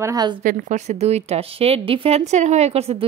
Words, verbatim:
আমার হাজবেন্ড করছে দুইটা, সে ডিফেন্সের হয়ে করছে